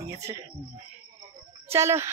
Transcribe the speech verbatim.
দিয়েছে। চলো